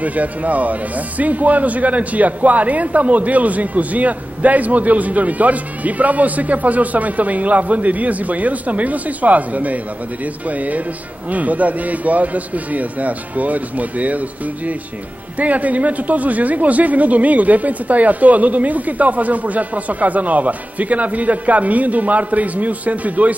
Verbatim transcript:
Projeto na hora, né? Cinco anos de garantia, quarenta modelos em cozinha, dez modelos em dormitórios. E para você que quer fazer orçamento também em lavanderias e banheiros, também vocês fazem? Também, lavanderias e banheiros, hum. toda a linha igual das cozinhas, né? As cores, modelos, tudo direitinho. Tem atendimento todos os dias, inclusive no domingo, de repente você está aí à toa, no domingo que tal fazer um projeto para sua casa nova? Fica na Avenida Caminho do Mar três mil cento e dois,